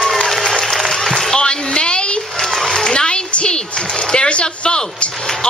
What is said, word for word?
On May nineteenth, there's a vote